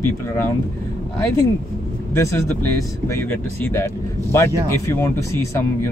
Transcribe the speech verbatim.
people around. I think this is the place where you get to see that. But yeah. if you want to see some, you know,